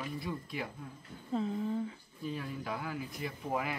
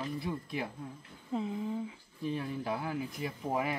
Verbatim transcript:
มันรูดเกี่ยวฮะอืมนี่อย่างนี้ด่าฮะนี่เชียร์ปัวเนี่ย